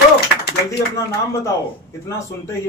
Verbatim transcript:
तो जल्दी अपना नाम बताओ, इतना सुनते ही